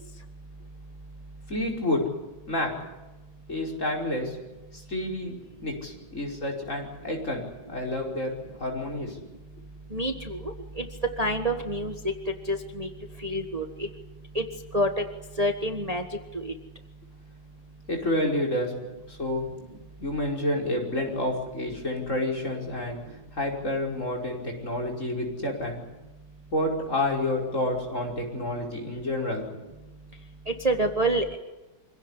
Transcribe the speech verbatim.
Fleetwood Mac is timeless. Stevie Nicks is such an icon. I love their harmonies. Me too. It's the kind of music that just make you feel good. It it's got a certain magic to it. It really does. So, you mentioned a blend of Asian traditions and hyper modern technology with Japan. What are your thoughts on technology in general? It's a double